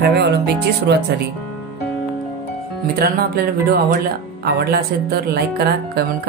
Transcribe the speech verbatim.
अठराव्या ऑलिम्पिकची सुरुवात झाली। मित्रांनो, आपल्याला व्हिडिओ आवडला आवडला असेल तर लाईक करा, कमेंट करा।